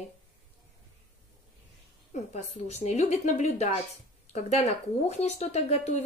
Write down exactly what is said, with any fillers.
Послушный, любит наблюдать, когда на кухне что-то готовит.